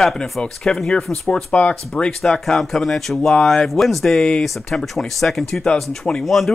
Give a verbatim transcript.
Happening, folks. Kevin here from sports box breaks dot com, coming at you live Wednesday, September twenty-second, two thousand twenty-one.